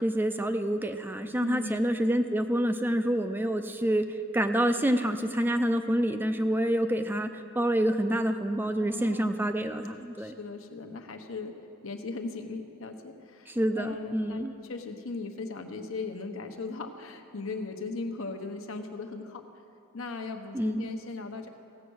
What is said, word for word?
这些小礼物给他。像他前段时间结婚了，虽然说我没有去赶到现场去参加他的婚礼，但是我也有给他包了一个很大的红包，就是线上发给了他。对，是的，是的，那还是联系很紧密，了解。是的，嗯，那确实听你分享这些，也能感受到你跟你的真心朋友真的相处的很好。那要不今天先聊到这儿。